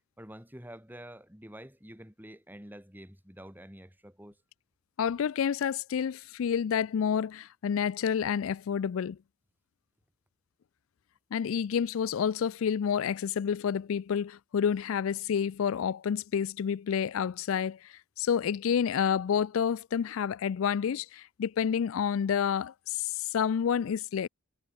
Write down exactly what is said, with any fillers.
But once you have the device, you can play endless games without any extra cost. Outdoor games are still feel that more uh, natural and affordable. And e-games was also feel more accessible for the people who don't have a safe or open space to be play outside. So again, uh, both of them have advantage depending on the someone is like.